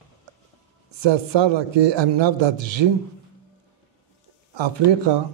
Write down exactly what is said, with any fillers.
سد سالا که ام ناف دا دجین افریقا